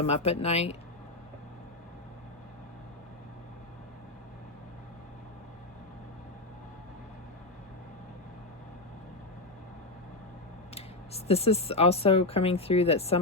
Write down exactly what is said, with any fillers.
them up at night. This is also coming through that some